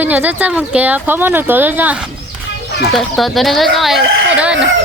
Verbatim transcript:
nhiều rất chắc một cái phó món nổi có rất ra. Tôi tôi tôi nên rất cho ai không đơn.